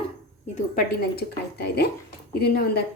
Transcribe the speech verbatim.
ಇದು ಪಡ್ಡಿನಂಚು ಕಾಯ್ತಾ ಇದೆ. ಇದನ್ನು ಒಂದು